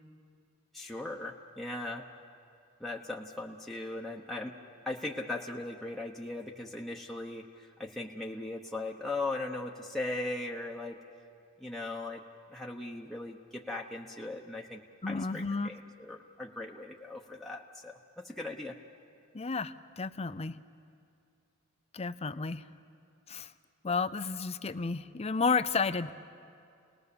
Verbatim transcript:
Sure. Yeah. That sounds fun too, and then I'm I think that that's a really great idea because initially, I think maybe it's like, "Oh, I don't know what to say," or like, you know, like, "How do we really get back into it?" And I think icebreaker Mhm. games are are a great way to go for that, so that's a good idea. Yeah, definitely. Definitely. Well, this is just getting me even more excited.